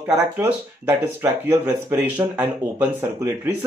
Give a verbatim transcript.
characters, that is tracheal respiration and open circulatory system.